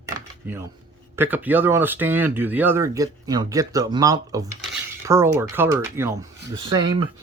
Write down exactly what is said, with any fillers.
you know, pick up the other on a stand, do the other, get, you know, get the amount of pearl or color, you know, the same.